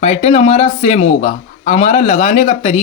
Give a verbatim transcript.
pattern हमारा same होगा, हमारा लगाने का तरीका